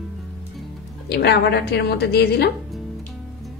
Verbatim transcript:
এবার আবার একটা এর মধ্যে দিয়ে দিলাম।